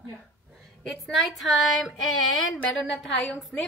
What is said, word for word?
Yeah. It's nighttime and meron na tayong snip.